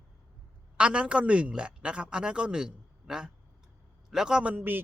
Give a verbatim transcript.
อันนั้นก็หนึ่งแหละนะครับอันนั้นก็หนึ่งนะแล้วก็มันมี